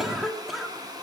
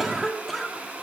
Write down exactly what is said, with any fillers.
(no speech)